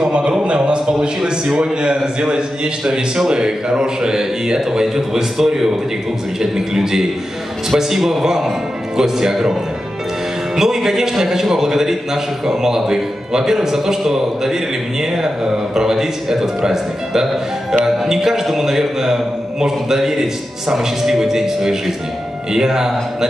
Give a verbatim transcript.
Вам огромное. У нас получилось сегодня сделать нечто веселое, хорошее, и это войдет в историю вот этих двух замечательных людей. Спасибо вам, гости, огромное. Ну и, конечно, я хочу поблагодарить наших молодых. Во-первых, за то, что доверили мне э, проводить этот праздник. Да? Э, не каждому, наверное, можно доверить самый счастливый день в своей жизни. Я